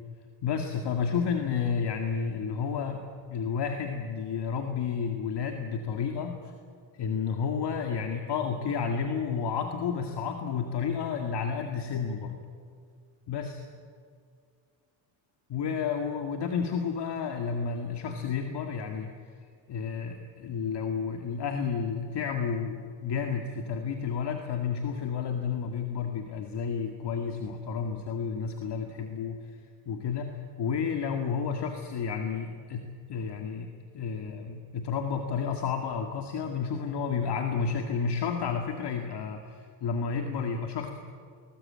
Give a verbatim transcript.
بس فبشوف ان يعني اللي هو الواحد يربي الولاد بطريقة ان هو يعني اه اوكي علمه وعاقبه، بس عاقبه بالطريقة اللي على قد سنه برضه. بس و... و- وده بنشوفه بقى لما الشخص بيكبر يعني. آه، لو الأهل تعبوا جامد في تربية الولد، فبنشوف الولد ده لما بيكبر بيبقى ازاي كويس ومحترم وسوي والناس كلها بتحبه وكده. ولو هو شخص يعني ات- يعني آه، اتربى بطريقة صعبة أو قاسية، بنشوف إن هو بيبقى عنده مشاكل. مش شرط على فكرة يبقى لما يكبر يبقى شخص